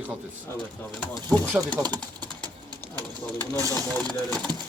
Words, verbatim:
Dikkat et. Evet abi maşallah. Bu kuşa dikkat et. Evet abi bunlar da mavileri.